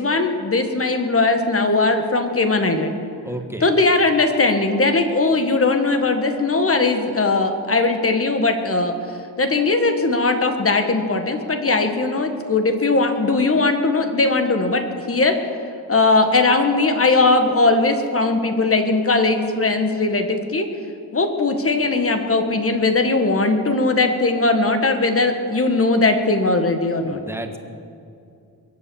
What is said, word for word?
one, this my employers now are from Cayman Island. Okay. So they are understanding. They are like, oh, you don't know about this? No worries. Uh, I will tell you. But uh, the thing is, it's not of that importance. But yeah, if you know, it's good. If you want, do you want to know? They want to know. But here, uh, around me, I have always found people like in colleagues, friends, relatives ki वो पूछेंगे नहीं आपका opinion whether you want to know that thing or not, or whether you know that thing already or not. That's